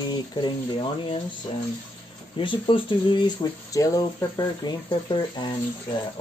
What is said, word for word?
cutting the onions, and you're supposed to do this with yellow pepper, green pepper, and uh,